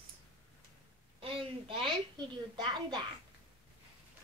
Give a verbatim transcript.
And then you do that and that.